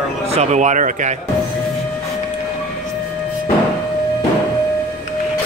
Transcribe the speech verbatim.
Soap and water, okay.